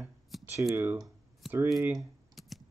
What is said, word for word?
two, three,